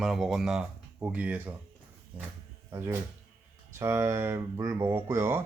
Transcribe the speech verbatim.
얼마나 먹었나 보기 위해서 네, 아주 잘 물 먹었고요.